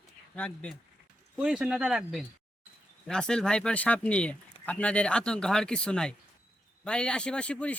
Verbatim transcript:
রাখবেন, পরিচ্ছন্নতা রাখবেন। রাসেল ভাইপার সাপ নিয়ে আপনাদের আতঙ্ক হওয়ার কিছু নাই। বাড়ির আশেপাশে পরিষ্কার